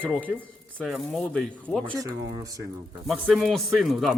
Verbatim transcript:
років. Це молодий хлопчик. Максимову сину. Максимову сину, да.